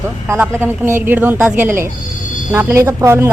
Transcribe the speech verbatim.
काल आपल्या कमीत कमी एक दीड दोन तास गेलेले आहेत आणि आपल्याला इथं प्रॉब्लेम